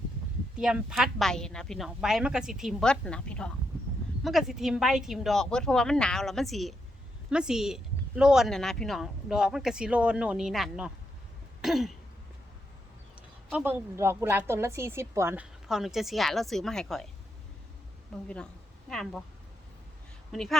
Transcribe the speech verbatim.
เตรียมพัดใบนะพี่น้องใบมันก็สิทิมเบิดนะพี่น้องมันก็สิทิมใบทิมดอกเบิดเพราะว่ามันหนาวแล้วมันสิมันสิโลนนะนะพี่น้องดอกมันก็สิโลนโน่นนี่นั่นเนาะ ก็เบิ่งดอกกุหลาบต้นละสี่สิบปอนด์พอหนูจะเสียแล้วซื้อมาให้ข่อยเบิ่งพี่น้องงามบ่มันนี่